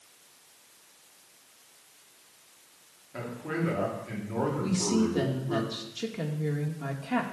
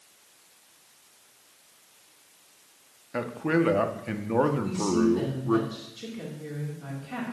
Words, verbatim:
At Quail in northern Peru, we see then much chicken rearing by cats.